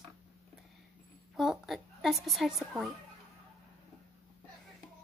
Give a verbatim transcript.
Well, uh, that's besides the point.